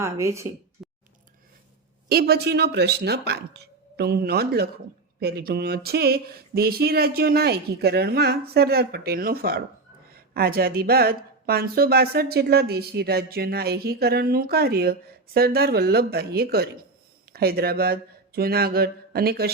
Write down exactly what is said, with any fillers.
આવે છે. એ પછીનો પ્રશ્ન પાંચ, ટૂંક નોંધ લખો. પહેલી ટૂંક નોંધ છે દેશી રાજ્યોના એકીકરણમાં સરદાર પટેલનો ફાળો. આઝાદી બાદ પાંચસો બાસઠ જેટલા દેશી રાજ્યોના એકીકરણનું કાર્ય સરદાર વલ્લભભાઈએ કર્યું. હૈદરાબાદ, જૂનાગઢ અને